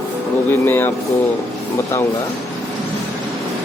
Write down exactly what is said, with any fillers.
वो भी मैं आपको बताऊंगा।